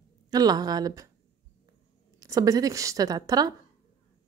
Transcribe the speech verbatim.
الله غالب. صبيت هذيك الشتا تاع التراب